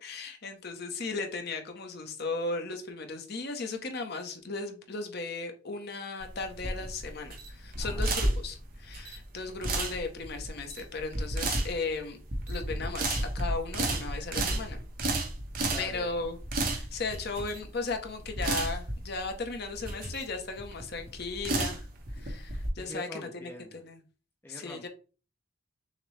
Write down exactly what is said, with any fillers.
Entonces sí, le tenía como susto los primeros días y eso que nada más les, los ve una tarde a la semana. Son dos grupos, dos grupos de primer semestre, pero entonces eh, los ven nada más a cada uno una vez a la semana. Pero se ha hecho buen, o sea, como que ya, ya va terminando el semestre y ya está como más tranquila, ya Ir sabe que no tiene que rompiendo, tener. ir Sí, ella,